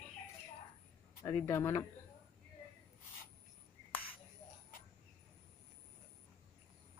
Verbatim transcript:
అది దమనం.